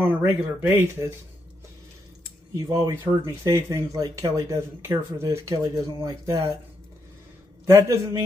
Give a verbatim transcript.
on a regular basis. You've always heard me say things like, Kelly doesn't care for this, Kelly doesn't like that. That doesn't mean